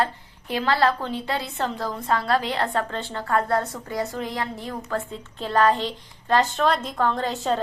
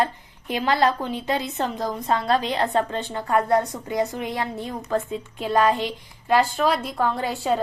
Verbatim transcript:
हे मला कोणीतरी समजावून सांगावे असा प्रश्न खासदार सुप्रिया सुळे यांनी उपस्थित केला आहे. राष्ट्रवादी काँग्रेस शरद